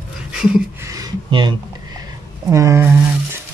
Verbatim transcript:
Yan. At